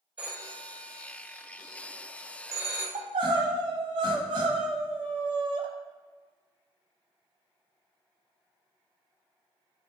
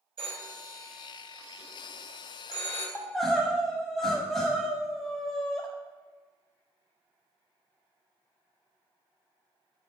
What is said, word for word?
(no speech)